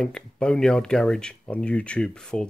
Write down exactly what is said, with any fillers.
Boneyard Garage on YouTube for